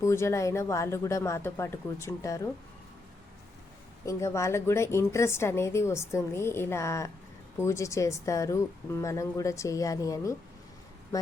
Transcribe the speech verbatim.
పూజలు అయినా వాళ్ళు కూడా మాతో పాటు కూర్చుంటారు. ఇంకా వాళ్ళకు కూడా ఇంట్రెస్ట్ అనేది వస్తుంది, ఇలా పూజ చేస్తారు మనం కూడా చేయాలి అని.